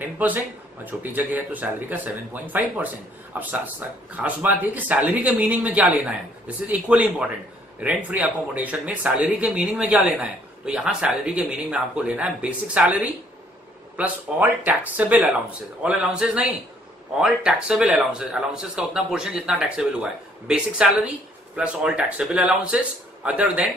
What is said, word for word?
Ten percent और छोटी जगह है तो सैलरी का सेवन पॉइंट फाइव परसेंट। अब खास बात है कि सैलरी के मीनिंग में क्या लेना है, this is equally important. Rent free accommodation में सैलरी के मीनिंग में क्या लेना है, तो यहां सैलरी के मीनिंग में आपको लेना है basic salary plus all taxable allowances. All allowances नहीं, ऑल टैक्सेबल अलाउंसेस, अलाउंसेस का उतना पोर्शन जितना टैक्सेबल हुआ है। Basic salary plus all taxable allowances other than